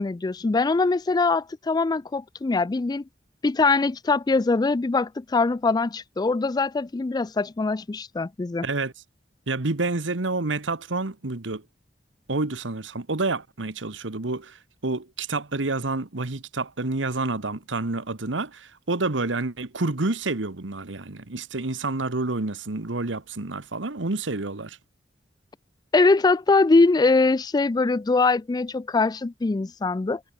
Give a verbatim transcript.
ediyorsun. Ben ona mesela artık tamamen koptum ya. Bildiğin bir tane kitap yazarı bir baktık Tanrı falan çıktı. Orada zaten film biraz saçmalaşmıştı dizi. Evet. Ya bir benzerini o Metatron muydu? Oydu sanırsam. O da yapmaya çalışıyordu. Bu o kitapları yazan, vahiy kitaplarını yazan adam Tanrı adına. O da böyle hani kurguyu seviyor bunlar yani. İşte insanlar rol oynasın, rol yapsınlar falan. Onu seviyorlar. Evet, hatta din e, şey böyle dua etmeye çok karşıt bir insandı.